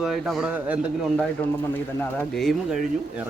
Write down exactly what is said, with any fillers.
ായിട്ട് അവിടെ എന്തെങ്കിലും ഉണ്ടായിട്ടുണ്ടെന്നുണ്ടെങ്കിൽ തന്നെ അത് ആ ഗെയിം കഴിഞ്ഞു